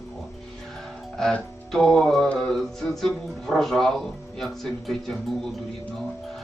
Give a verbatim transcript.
то це, це вражало, як це людей тягнуло до рідного.